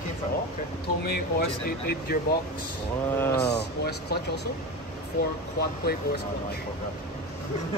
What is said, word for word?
Oh, okay. Tomei O S eighty-eight gearbox. Wow. O S, O S clutch also. For quad plate O S clutch. Oh,